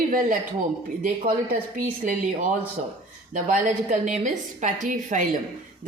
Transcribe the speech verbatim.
well at home. They call it as peace lily also. The biological name is Platyphyllum.